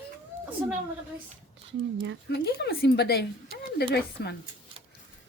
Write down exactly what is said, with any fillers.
Asa na ako naka-dress? Sige niya. Hindi ka masimba day. Ano na dress man?